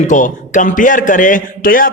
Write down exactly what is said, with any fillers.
को कंपेयर करें तो यह